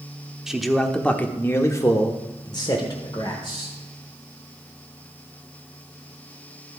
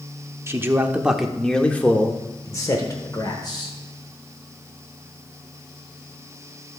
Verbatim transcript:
She drew out the bucket nearly full and set it in the grass.